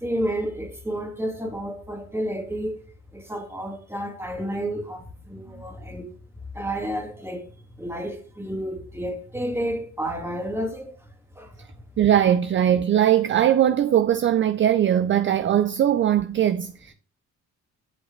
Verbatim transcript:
Same, and it's not just about fertility, it's about the timeline of your entire like life being dictated by biology. Right, right. Like, I want to focus on my career, but I also want kids